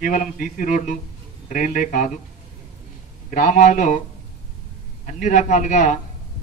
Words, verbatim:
కేవలం సీసీ రోడ్లు డ్రైన్లే కాదు, గ్రామాల్లో అన్ని రకాలుగా